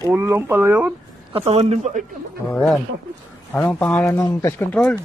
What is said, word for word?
Ulo lang pala yun. Katawan din pa. Oh, yan. Anong pangalan ng test control?